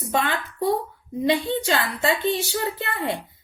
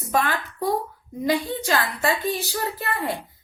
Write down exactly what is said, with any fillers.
बात को नहीं जानता कि ईश्वर क्या है,